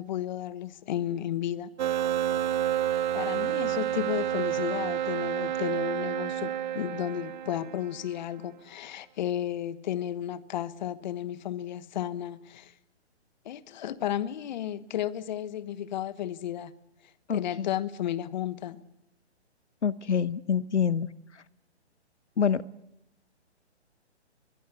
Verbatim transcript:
he podido darles en, en vida. Para mí eso es tipo de felicidad, tener, tener un negocio donde pueda producir algo, eh, tener una casa, tener mi familia sana. Esto para mí eh, creo que ese es el significado de felicidad, tener Ok, toda mi familia junta. ok, entiendo. Bueno,